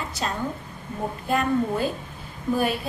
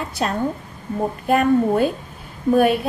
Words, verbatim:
trắng, một gam muối, mười